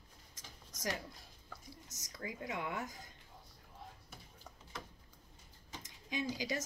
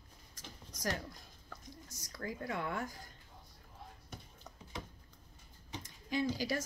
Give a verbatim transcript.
So scrape it off. And it doesn't